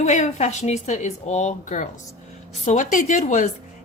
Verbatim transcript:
New wave of fashionista is all girls. So what they did was